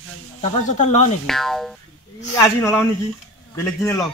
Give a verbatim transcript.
চাপাৰ জোতা লওঁ নেকি আজি নলাও নেকি বেলেগ দিনে লওঁ